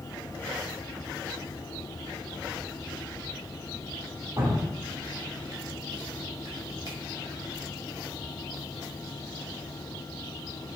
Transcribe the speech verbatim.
(no speech)